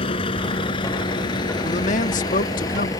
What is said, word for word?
The man spoke to come